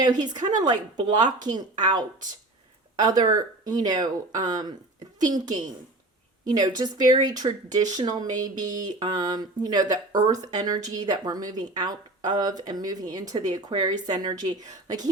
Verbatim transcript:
You know, he's kind of like blocking out other, you know, um, thinking, you know, just very traditional, maybe, um, you know, the earth energy that we're moving out of and moving into the Aquarius energy. Like he